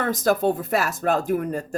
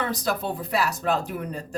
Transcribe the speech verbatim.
arm stuff over fast without doing the, the